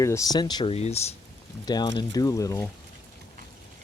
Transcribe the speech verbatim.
The Centuries down in Doolittle.